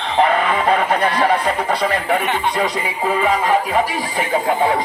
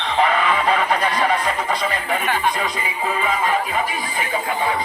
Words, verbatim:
Arah baru penyaksian satu personel dari tim Zeus ini kurang hati-hati sehingga fatal